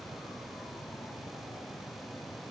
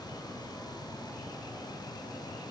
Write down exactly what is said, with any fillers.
(no speech)